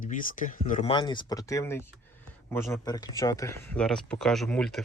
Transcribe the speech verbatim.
Підвіски, нормальний, спортивний. Можна переключати. Зараз покажу мульти.